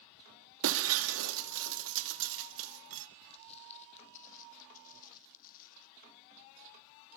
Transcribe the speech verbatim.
(no speech)